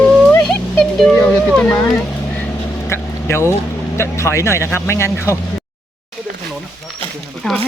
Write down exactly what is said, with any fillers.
อุ้ยเป็นดูเดี๋ยวจะติดต้นไม้เดี๋ยวถอยหน่อยนะครับไม่งั้นเขาเดินถนน